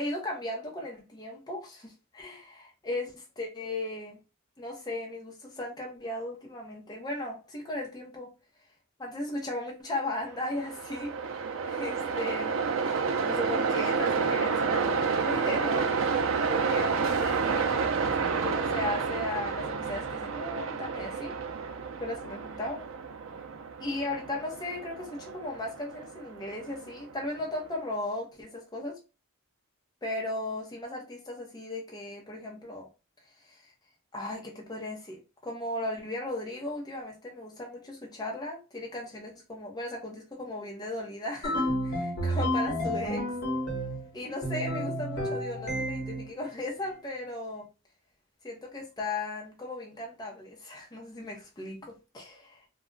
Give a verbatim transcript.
ha ido cambiando con el tiempo. Este, no sé, mis gustos han cambiado últimamente. Bueno, sí, con el tiempo. Antes escuchaba mucha banda y así. Este, no sé por qué, no sé qué exactamente, pero que o sea, sea las amistades que se me juntan y así, con las que me juntaba. Y ahorita no sé, creo que escucho como más canciones en inglés y así. Tal vez no tanto rock y esas cosas, pero sí más artistas así de que, por ejemplo, ay, ¿qué te podría decir? Como la Olivia Rodrigo, últimamente me gusta mucho escucharla. Tiene canciones como, bueno, sacó un disco como bien de dolida, como para su ex. Y no sé, me gusta mucho, digo, no es que me identifique con esa, pero siento que están como bien cantables. No sé si me explico.